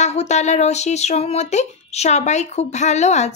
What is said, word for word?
আল্লাহু তাআলার অশেষ রহমতে সবাই খুব ভালো আছে।